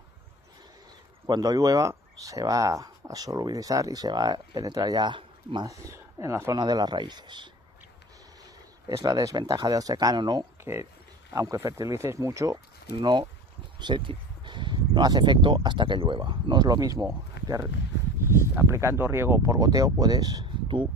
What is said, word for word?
Cuando llueva se va a solubilizar y se va a penetrar ya más en la zona de las raíces. Es la desventaja del secano, ¿no? Que aunque fertilices mucho, no, se, no hace efecto hasta que llueva. No es lo mismo que aplicando riego por goteo puedes tú